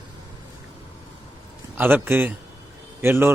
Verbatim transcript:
அதற்கு எல்லோரும்